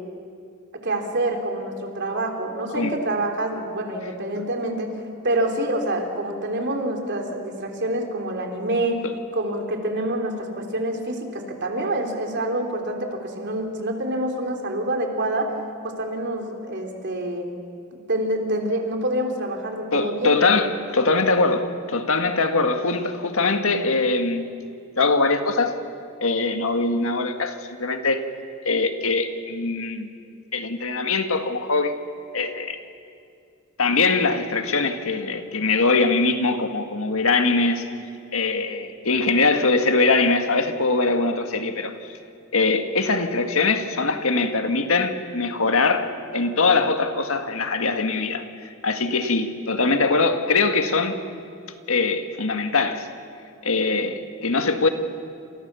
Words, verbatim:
qué hacer, como nuestro trabajo. No sé en qué Sí. trabajas, bueno, independientemente, pero sí, o sea, como tenemos nuestras distracciones como el anime, como que tenemos nuestras cuestiones físicas, que también es, es algo importante porque si no, si no tenemos una salud adecuada, pues también nos, este, tend- tendría- no podríamos trabajar del todo To- bien. Total, totalmente de acuerdo, totalmente de acuerdo. Jun- justamente eh, yo hago varias cosas, eh, no viene ahora el caso, simplemente eh, que mm, el entrenamiento como hobby, eh, también las distracciones que, que me doy a mí mismo, como, como ver animes, eh, que en general suele ser ver animes, a veces puedo ver alguna otra serie, pero eh, esas distracciones son las que me permiten mejorar en todas las otras cosas, en las áreas de mi vida. Así que sí, totalmente de acuerdo. Creo que son eh, fundamentales, eh, que no se puede